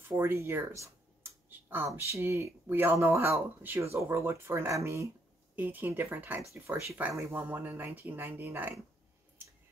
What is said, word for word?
forty years. Um, she, we all know how she was overlooked for an Emmy eighteen different times before she finally won one in nineteen ninety-nine.